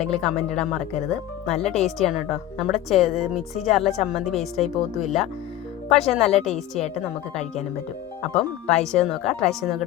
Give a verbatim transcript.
അല്ലെങ്കിൽ കമൻറ്റ് ഇടാൻ മറക്കരുത്. നല്ല ടേസ്റ്റിയാണ് കേട്ടോ. നമ്മുടെ മിക്സി ജാറിലെ ചമ്മന്തി വേസ്റ്റായി പോകത്തുമില്ല, പക്ഷേ നല്ല ടേസ്റ്റി ആയിട്ട് നമുക്ക് കഴിക്കാനും പറ്റും. അപ്പം ട്രൈ ചെയ്ത് നോക്കാം. ട്രൈ ചെയ്ത് നോക്കാം.